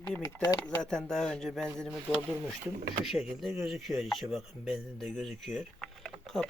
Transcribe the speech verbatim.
Bir miktar zaten daha önce benzinimi doldurmuştum. Şu şekilde gözüküyor içi, bakın benzin de gözüküyor. Kap